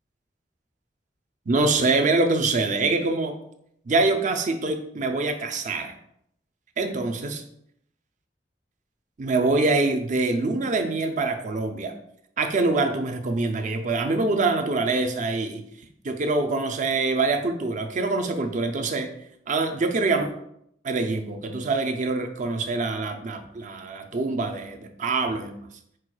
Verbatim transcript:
No sé, mira lo que sucede. Es que como ya yo casi estoy, me voy a casar. Entonces, me voy a ir de luna de miel para Colombia. ¿A qué lugar tú me recomiendas que yo pueda? A mí me gusta la naturaleza y yo quiero conocer varias culturas. Quiero conocer cultura. Entonces, a- yo quiero ir a Medellín, porque tú sabes que quiero conocer la, la, la- la- la tumba de, de Pablo y demás.